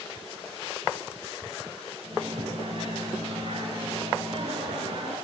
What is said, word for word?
(no speech)